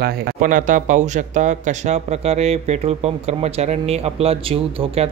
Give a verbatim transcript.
आहे. आपण आता पाहू शकता कशा प्रकारे पेट्रोल पंप कर्मचाऱ्यांनी आपला जीव धोक्यात